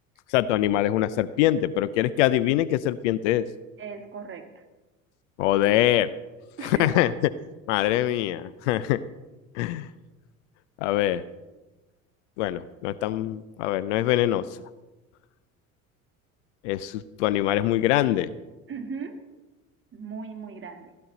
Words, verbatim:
O sea, tu animal es una serpiente, pero quieres que adivine qué serpiente es. Es correcto. Joder. Madre mía. A ver. Bueno, no es tan... A ver, no es venenosa. Es, tu animal es muy grande. Ujú. Muy, muy grande.